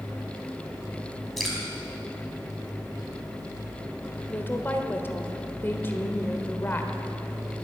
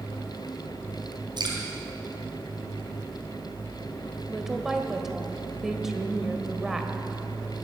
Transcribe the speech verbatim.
Little by little, they drew near the rack.